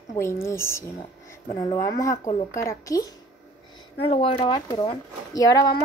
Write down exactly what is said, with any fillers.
Buenísimo. Bueno, lo vamos a colocar aquí. No lo voy a grabar, pero bueno. Y ahora vamos